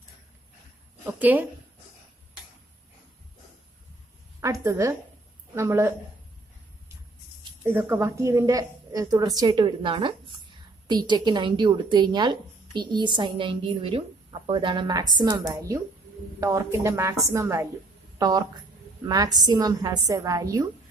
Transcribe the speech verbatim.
Okay, അടുത്തത് നമ്മൾ ഇതൊക്കെ ബാക്കി ഇതിന്റെ തുടർച്ചയായിട്ട് വരുന്നതാണ്. തീറ്റയ്ക്ക് നയൻറ്റി കൊടുത്തു കഴിഞ്ഞാൽ പി ഇ സൈൻ നയൻറ്റി എന്ന് വരും. അപ്പോൾ ഇതാണ് maximum value. ടോർക്കിന്റെ maximum value, torque maximum has A value